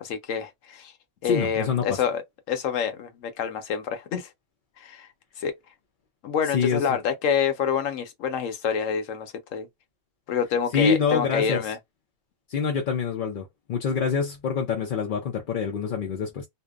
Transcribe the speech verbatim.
Así que Sí, no, eso eh, no pasa. eso, eso me, me me calma siempre. Sí. Bueno, Sí, entonces la eso. verdad es que fueron buenas, his- buenas historias, Edison, lo siento ahí, porque yo tengo Sí, que, no, tengo que gracias. irme. Sí, no, yo también, Osvaldo. Muchas gracias por contarme, se las voy a contar por ahí a algunos amigos después.